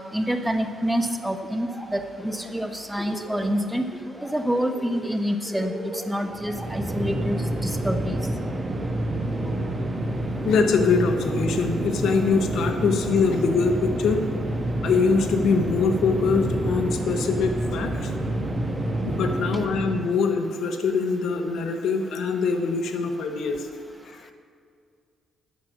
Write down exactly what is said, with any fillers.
interconnectedness of things. The history of science, for instance, is a whole field in itself. It's not just isolated discoveries. That's a great observation. It's like you start to see the bigger picture. I used to be more focused on specific facts, but now I am more interested in the narrative and the evolution of ideas.